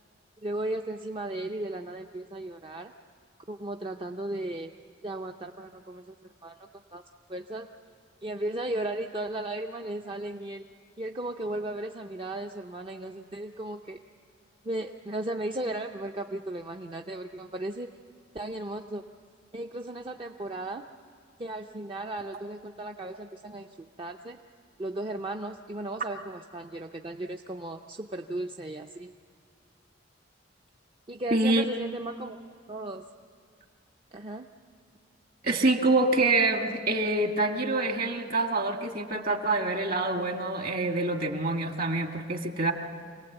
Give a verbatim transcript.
Luego ella está encima de él y de la nada empieza a llorar, como tratando de, de aguantar para no comerse a su hermano con todas sus fuerzas. Y empieza a llorar y todas las lágrimas le salen y él, y él como que vuelve a ver esa mirada de su hermana inocente. Es como que, me, o sea, me hizo llorar el primer capítulo, imagínate, porque me parece tan hermoso. E incluso en esa temporada, que al final a los dos les corta la cabeza, empiezan a insultarse los dos hermanos. Y bueno, vos sabés cómo es Tanjiro, que Tanjiro es como súper dulce y así. Y que siempre se Sí, siente más como todos. Ajá. sí, como que eh, Tanjiro es el cazador que siempre trata de ver el lado bueno eh, de los demonios también, porque si te das